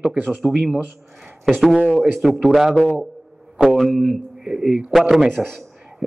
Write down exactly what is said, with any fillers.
que sostuvimos estuvo estructurado con eh, cuatro mesas.